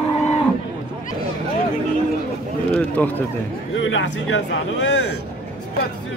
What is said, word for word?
ايه طاقتك؟ ايه ولا عتيقة زعلوا ايه؟